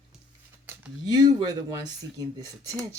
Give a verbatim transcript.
You were the one seeking this attention.